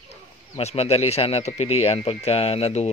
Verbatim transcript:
Mas madali sana ito pilian pagka naduro.